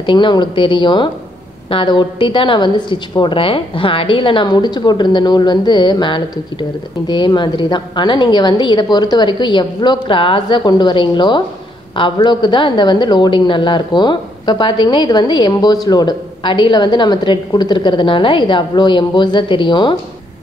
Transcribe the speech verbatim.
பார்த்தீங்கன்னா உங்களுக்கு தெரியும். நான் அதை ஒட்டி தான் நான் வந்து ஸ்டிச் போடுறேன். அடியில் நான் முடிச்சு போட்டிருந்த நூல் வந்து மேலே தூக்கிட்டு வருது. இதே மாதிரி தான். ஆனால் நீங்கள் வந்து இதை பொறுத்த வரைக்கும் எவ்வளோ கிராஸாக கொண்டு வரீங்களோ அவ்வளோக்கு தான் இந்த வந்து லோடிங் நல்லாயிருக்கும். இப்போ பார்த்தீங்கன்னா இது வந்து எம்போஸ் லோடு. அடியில் வந்து நம்ம த்ரெட் கொடுத்துருக்கிறதுனால இது அவ்வளோ எம்போஸாக தெரியும்.